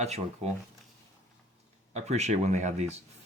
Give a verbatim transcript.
That's really cool. I appreciate when they have these